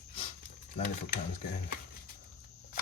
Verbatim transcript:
ninety foot pounds gain.